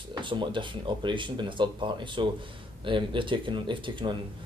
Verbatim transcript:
a somewhat different operation, being a third party. So um, they're taking they've taken on